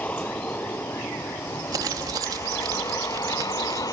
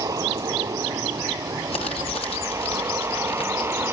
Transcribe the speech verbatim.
(no speech)